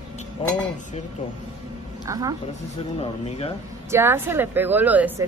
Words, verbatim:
Oh, cierto. Ajá. Parece ser una hormiga. Ya se le pegó lo de ser